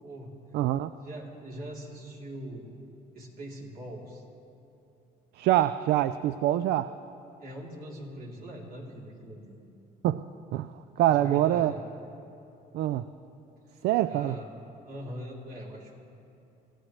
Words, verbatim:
Aham. Já, já assistiu Spaceballs? Já, já, Spaceball já. É um dos meus filmes prediletos da vida, aquilo ali. Cara, De verdade. agora. Ah, sério, cara? Ah, aham, é, eu acho.